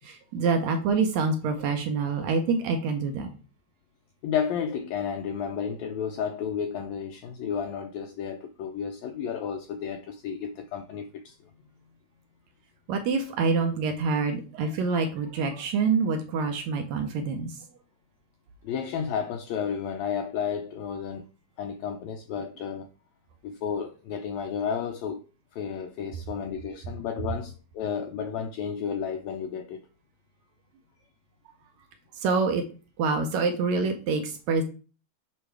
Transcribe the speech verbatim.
That actually sounds professional. I think I can do that. You definitely can, and remember, interviews are two-way conversations. You are not just there to prove yourself; you are also there to see if the company fits you. What if I don't get hired? I feel like rejection would crush my confidence. Rejections happens to everyone. I applied to more than many companies, but uh, before getting my job, I also fa- faced so many rejection. But once, uh, but one change your life when you get it. So it wow, so it really takes per-